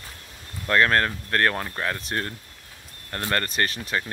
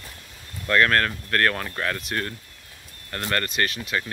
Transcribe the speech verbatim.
Like I made a video on gratitude and the meditation technique.